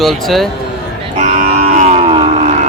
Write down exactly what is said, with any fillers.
চলছে।